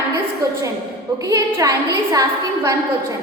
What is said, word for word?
Triangles question. Okay, here triangle is asking one question.